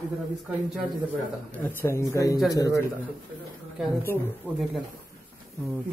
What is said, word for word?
इधर अभी इसका इंचार्ज इधर बैठा था। अच्छा, इनका इंचार्ज इधर बैठा, क्या है तो वो देख लेना।